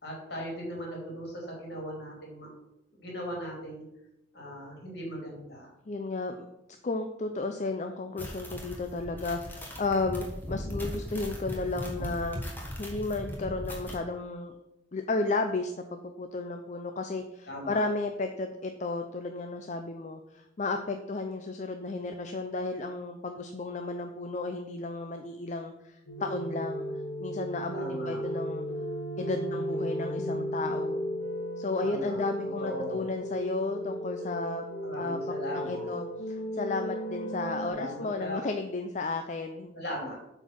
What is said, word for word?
At tayo din naman nagdudusa sa ginawa nating ma ginawa nating, ah, hindi maganda. Yun nga, kung tutuusin ang konklusyon ko dito talaga, um, mas gugustuhin ko na lang na hindi magkaroon ng masyadong or labis na pagpuputol ng puno kasi Tama. maraming epekto ito tulad nga ng sabi mo, maapektuhan yung susunod na henerasyon dahil ang pag-usbong naman ng puno ay hindi lang naman iilang taon lang. Minsan naabutin pa Tama. ito ng edad ng buhay ng isang tao. So ayun, ang Tama, dami kong totoo. natutunan sa'yo tungkol sa, ah, Maraming paksang salamat. ito. Salamat din sa oras mo na makinig din sa akin. Salamat.